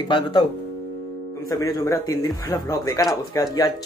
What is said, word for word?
एक बात बताओ, तुम सभी ने जो मेरा तीन दिन पहला व्लॉग देखा ना, उसके बाद यार